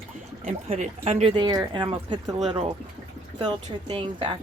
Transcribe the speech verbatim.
and put it under there, and I'm going to put the little filter thing back